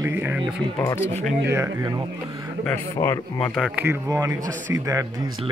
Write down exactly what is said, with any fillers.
and different parts of India, you know, that for Mata Kheer Bhavani, just see that these